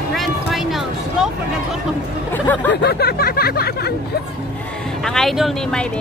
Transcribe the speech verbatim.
Grand finals. Go for the gold. Ang idol ni Maylin.